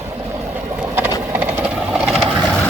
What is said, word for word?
(no speech)